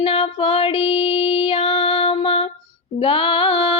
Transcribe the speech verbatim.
ના ફળિયામાં ગા